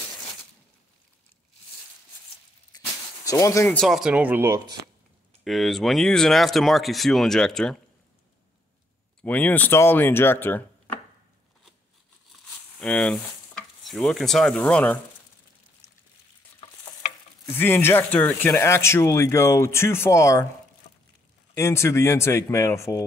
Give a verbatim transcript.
So one thing that's often overlooked is when you use an aftermarket fuel injector, when you install the injector, and if you look inside the runner, the injector can actually go too far into the intake manifold.